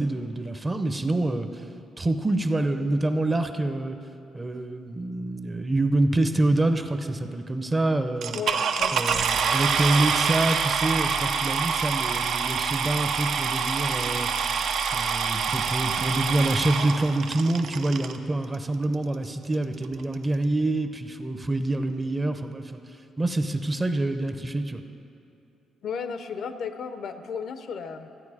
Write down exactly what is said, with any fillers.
de, de la fin, mais sinon, euh, trop cool, tu vois, le, notamment l'arc euh, euh, You're Gonna Play Théodone, je crois que ça s'appelle comme ça, euh, euh, avec euh, Lexa, tu sais, je crois qu'il a vu ça, mais il se bat un peu pour devenir, euh, pour, pour, pour devenir la chef de clan de tout le monde, tu vois, il y a un peu un rassemblement dans la cité avec les meilleurs guerriers, et puis il faut, faut élire le meilleur, enfin bref, moi c'est, c'est tout ça que j'avais bien kiffé, tu vois. Ouais, non, je suis grave d'accord. Bah, pour revenir sur la...